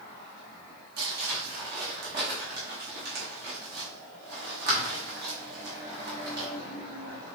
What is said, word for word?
(no speech)